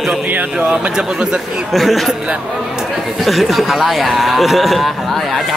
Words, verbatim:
Dunia dong, menjemput rezeki dua ribu sembilan. Halal ya, halal ya.